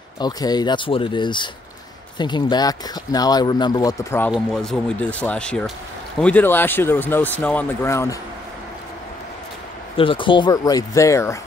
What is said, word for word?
Okay, that's what it is. Thinking back, now I remember what the problem was when we did this last year. When we did it last year, there was no snow on the ground. There's a culvert right there